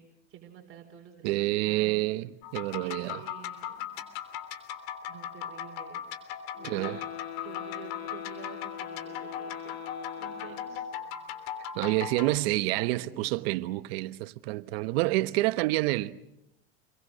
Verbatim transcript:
Quiere matar a todos los vecinos. Sí, qué barbaridad. No, terrible. No, Yo, yo, yo, yo miraba las películas y como que, en serio. no, yo decía, no es ella, alguien se puso peluca y le está suplantando. Bueno, es que era también el,